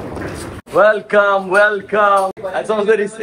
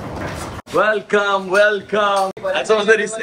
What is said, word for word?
Welcome, welcome. That's what they say.